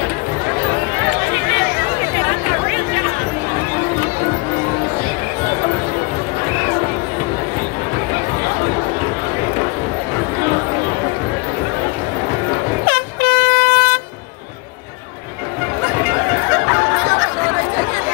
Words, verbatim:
(no speech)